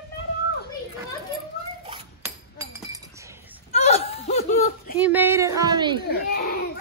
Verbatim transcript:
He made it, Army. Yes.